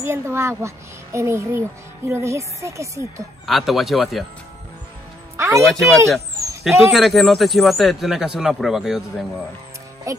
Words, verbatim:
haciendo agua en el río y lo dejé sequecito. Ah, te voy a chivatear. Te voy a chivatear. Si eh, tú quieres que no te chivatee, tienes que hacer una prueba que yo te tengo ahora. Es